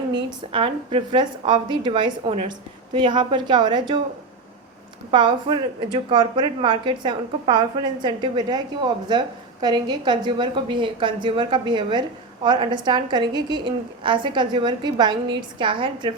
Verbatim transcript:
Needs and preference of the device owners. तो यहाँ पर क्या हो रहा है, जो पावरफुल जो कॉरपोरेट मार्केट्स हैं उनको पावरफुल इंसेंटिव मिल रहा है कि वो ऑब्जर्व करेंगे कंज्यूमर को कंज्यूमर का बिहेवियर और अंडरस्टैंड करेंगे कि इन ऐसे कंज्यूमर की बाइंग नीड्स क्या है,